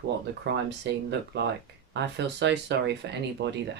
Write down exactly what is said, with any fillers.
what the crime scene looked like. I feel so sorry for anybody that